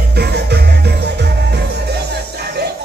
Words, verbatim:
(no speech)